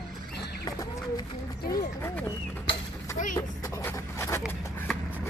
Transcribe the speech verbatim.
Freeze.